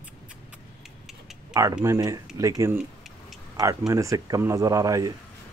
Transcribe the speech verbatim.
आठ महीने, लेकिन आठ महीने से कम नज़र आ रहा है ये।